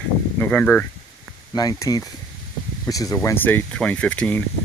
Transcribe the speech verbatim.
November nineteenth, which is a Wednesday, twenty fifteen.